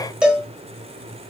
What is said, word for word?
(no speech)